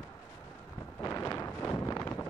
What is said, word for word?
(no speech)